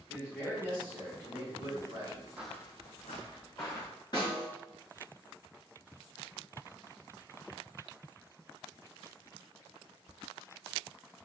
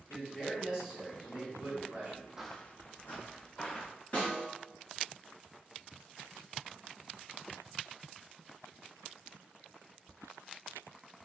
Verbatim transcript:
It is very necessary to make a good impression.